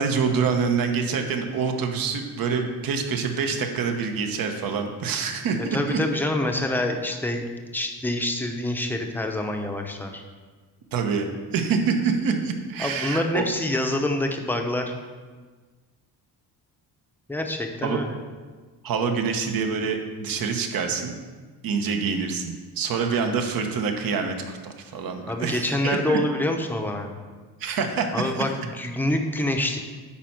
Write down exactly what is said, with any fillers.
Sadece o durağın önünden geçerken o otobüsü böyle peş peşe beş dakikada bir geçer falan. E tabii tabii canım, mesela işte ş- değiştirdiğin şerit her zaman yavaşlar. Tabii. Abi bunların O, hepsi yazılımdaki bug'lar. Gerçekten öyle. hava, hava güneşli diye böyle dışarı çıkarsın. İnce giyinirsin. Sonra bir anda fırtına kıyamet kopar falan Abi böyle. geçenlerde oldu biliyor musun o bana? Abi bak, günlük güneşlik